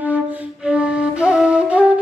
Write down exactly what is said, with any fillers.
(no speech)